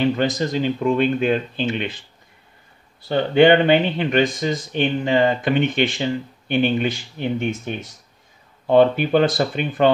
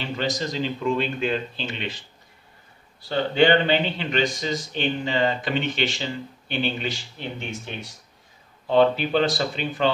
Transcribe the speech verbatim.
hindrances in improving their English. So there are many hindrances in uh, communication in English in these days, or people are suffering from